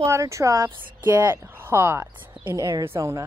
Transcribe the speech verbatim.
Water troughs get hot in Arizona.